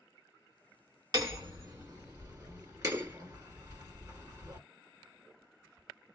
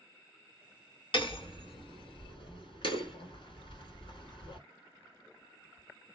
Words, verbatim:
(no speech)